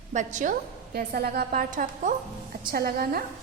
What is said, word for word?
बच्चों कैसा लगा पाठ आपको? अच्छा लगा ना?